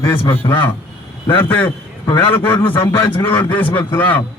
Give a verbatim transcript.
దేశభక్తులా? లేకపోతే వేల కోట్లు సంపాదించుకునే వాళ్ళు దేశభక్తులా?